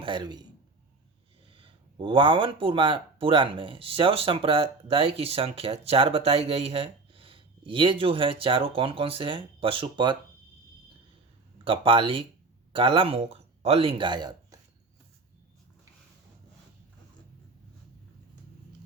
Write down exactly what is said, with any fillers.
भैरवी। वामन पुराण में शैव संप्रदाय की संख्या चार बताई गई है। ये जो है चारों कौन कौन से हैं? पशुपत, कपालिक, कालामुख और लिंगायत।